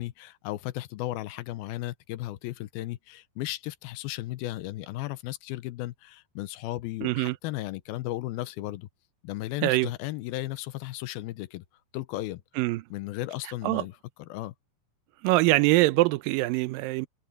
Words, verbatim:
أو فاتح تدوّر على حاجة معيّنة تجيبها وتقفل تاني، مش تفتح السوشيال ميديا يعني أنا أعرف ناس كتير جدًا من صحابي اهم. وحتى أنا يعني الكلام ده باقوله لنفسي برضه، لمّا يلاقي نفسه أيوه. زهقان يلاقي نفسه فتح السوشيال ميديا كده تلقائيًا، إمم. من غير أصلًا ما آه. يفكّر، آه. آه، يعني هي برضه ك يعني ما